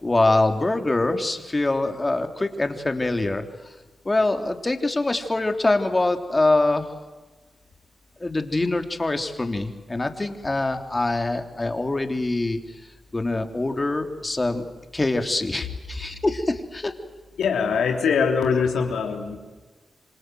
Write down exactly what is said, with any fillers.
while burgers feel uh, quick and familiar. Well, uh, thank you so much for your time about uh, the dinner choice for me. And I think uh, I I already gonna order some K F C. Yeah, I'd say I'd order some um,